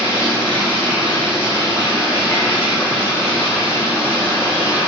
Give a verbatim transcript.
(no speech)